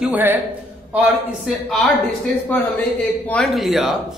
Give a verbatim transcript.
Q है और इससे आर डिस्टेंस पर हमें एक पॉइंट लिया